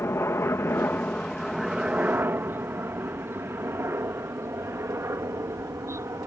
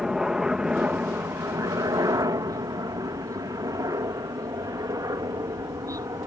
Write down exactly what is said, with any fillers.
(no speech)